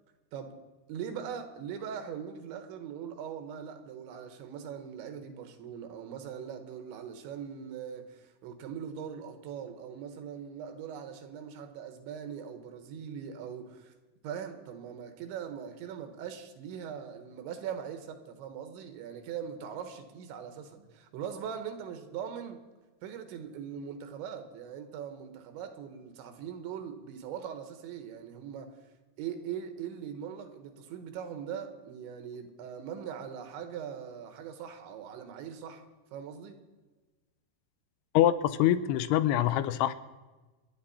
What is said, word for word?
طب ليه بقى ليه بقى احنا بنيجي في الاخر نقول اه والله لا دول علشان مثلا اللعيبه دي برشلونه، او مثلا لا دول علشان آه، كملوا في دوري الابطال، او مثلا لا دول علشان ده مش عارف ده اسباني او برازيلي او فاهم. طب ما ما كده ما كده ما بقاش ليها ما بقاش ليها معايير ثابته، فاهم قصدي؟ يعني كده ما بتعرفش تقيس على اساسها. بلس بقى ان انت مش ضامن فكره ال- المنتخبات. يعني انت المنتخبات والصحفيين دول بيصوتوا على اساس ايه؟ يعني هم ايه ايه ايه اللي يضمن لك ان التصويت بتاعهم ده يعني يبقى مبني على حاجه حاجه صح او على معايير صح، فاهم قصدي؟ هو التصويت مش مبني على حاجة صح،